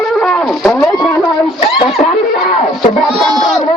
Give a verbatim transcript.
Tuloy-tuloy, kasama na, sebab